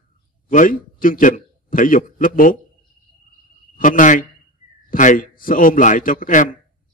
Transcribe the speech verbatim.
với chương trình thể dục lớp bốn. Hôm nay, thầy sẽ ôn lại cho các em